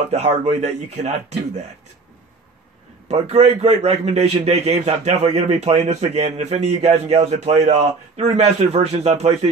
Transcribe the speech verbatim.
the hard way that you cannot do that. But great, great recommendation day games. I'm definitely going to be playing this again. And if any of you guys and gals have played uh, the remastered versions on PlayStation